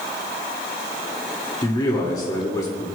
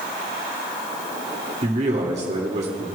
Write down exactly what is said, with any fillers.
You realize that it was